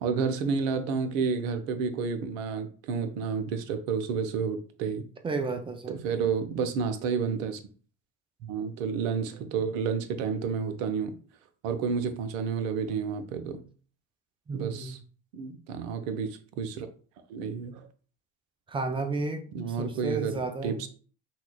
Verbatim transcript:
और घर से नहीं लाता हूँ कि घर पे भी कोई मैं क्यों इतना डिस्टर्ब करूँ सुबह सुबह उठते ही। सही बात है तो सर। फिर वो बस नाश्ता ही बनता है। हाँ, तो लंच तो लंच के टाइम तो मैं होता नहीं हूँ, और कोई मुझे पहुँचाने वाला भी नहीं है वहाँ पे, तो बस हम्म। तनाव के बीच कुछ रहा यही है। खाना भी एक और कोई सबसे अगर ज्यादा टिप्स।